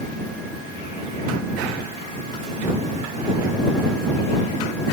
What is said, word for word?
(no speech)